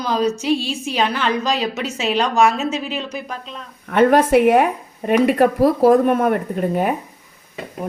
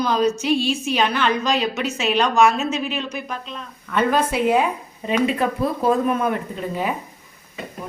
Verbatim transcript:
மாவு வச்சு ஈஸியான அல்வா எப்படி செய்யலாம் வாங்க இந்த வீடியோவில் போய் பார்க்கலாம். அல்வா செய்ய ரெண்டு கப்பு கோதுமை மாவு எடுத்துக்கிடுங்க.